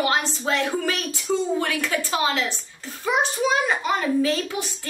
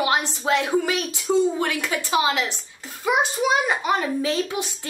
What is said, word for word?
on its way, who made two wooden katanas. The first one on a maple stick.